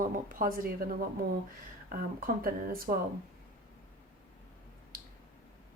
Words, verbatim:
a lot more positive and a lot more um, confident as well.